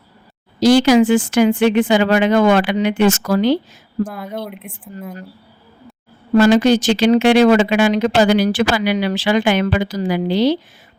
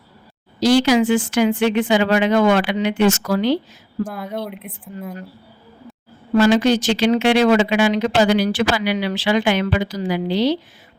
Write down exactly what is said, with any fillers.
ఈ కన్సిస్టెన్సీకి సరిపడగా వాటర్ని తీసుకొని బాగా ఉడికిస్తున్నాను. మనకు ఈ చికెన్ కర్రీ ఉడకడానికి పది నుంచి పన్నెండు నిమిషాలు టైం పడుతుందండి.